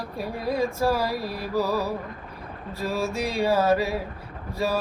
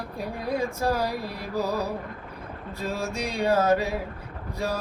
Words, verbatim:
চাইব যদি আরে